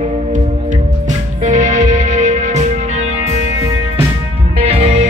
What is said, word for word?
(no speech)